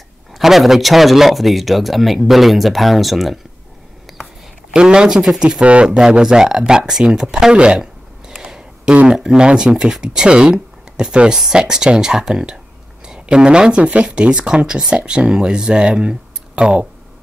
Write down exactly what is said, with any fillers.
However, they charge a lot for these drugs and make billions of pounds from them. In nineteen fifty-four, there was a vaccine for polio. In nineteen fifty-two, the first sex change happened. In the nineteen fifties, contraception was, um, or